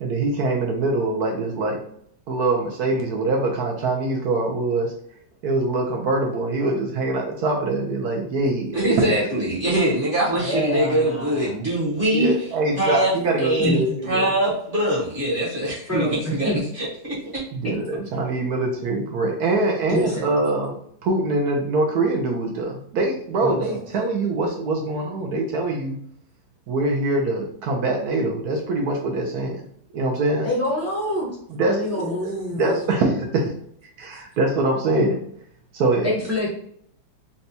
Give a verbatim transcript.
and then he came in the middle of like this like a little Mercedes or whatever kind of Chinese car it was. It was a little convertible, and he was just hanging out the top of that bit like, yeah. Exactly. Yeah, nigga, I wish you nigga would. Do we yeah. Hey, have you gotta go a problem? Yeah, that's it. Yeah, that Chinese military parade. And, and uh, Putin and the North Korean dude was there. They, bro, they telling you what's what's going on. They telling you we're here to combat NATO. That's pretty much what they're saying. You know what I'm saying? They gonna lose. That's, they gonna lose. That's, that's what I'm saying. So they flip.